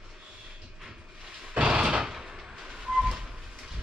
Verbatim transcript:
(no speech)